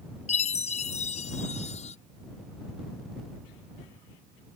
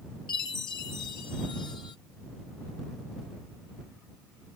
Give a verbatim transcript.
(no speech)